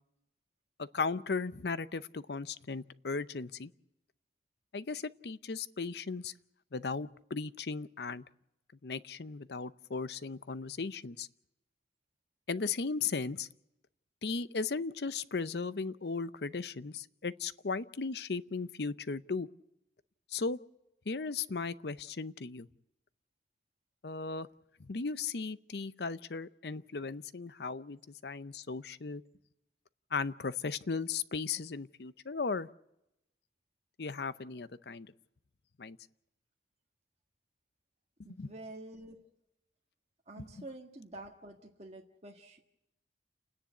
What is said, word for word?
a counter narrative to constant urgency. I guess it teaches patience without preaching and connection without forcing conversations. In the same sense, tea isn't just preserving old traditions, it's quietly shaping future too. So, here is my question to you. Uh, do you see tea culture influencing how we design social and professional spaces in future, or do you have any other kind of mindset? Well, answering to that particular question,